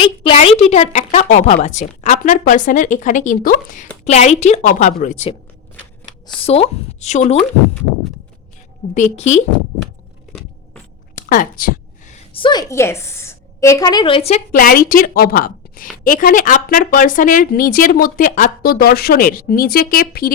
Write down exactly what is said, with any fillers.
এই ক্ল্যারিটিটার একটা অভাব আছে, আপনার পার্সনের এখানে কিন্তু ক্ল্যারিটির অভাব রয়েছে। সো চলুন দেখি। আচ্ছা, সো ইয়েস, এখানে রয়েছে ক্ল্যারিটির অভাব। এখানে আপনার পার্সনের নিজের মধ্যে আত্মদর্শনের, নিজেকে ফিরে